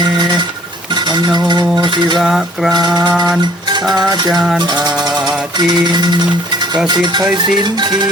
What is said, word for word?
มโนศิระกรานอาจารย์อาจินประสิทธิ์ไพศิลป์